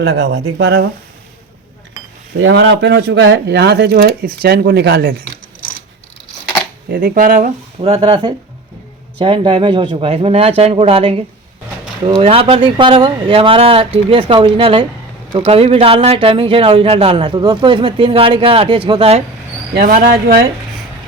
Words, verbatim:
लगा हुआ है, दिख पा रहा होगा। तो ये हमारा ओपन हो चुका है। यहाँ से जो है इस चैन को निकाल लेते हैं, ये दिख पा रहा होगा पूरा तरह से चैन डैमेज हो चुका है। इसमें नया चैन को डालेंगे। तो यहाँ पर दिख पा रहा होगा ये हमारा टी वी एस का ओरिजिनल है। तो कभी भी डालना है टाइमिंग चेन ओरिजिनल डालना है। तो दोस्तों इसमें तीन गाड़ी का अटैच होता है। ये हमारा जो है